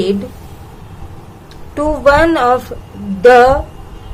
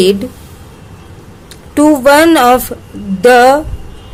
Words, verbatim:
to one of the